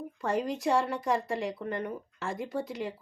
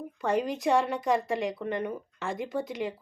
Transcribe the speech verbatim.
పై విచారణకర్త లేకున్నను, అధిపతి లేకున్నను,